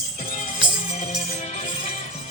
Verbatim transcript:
(no speech)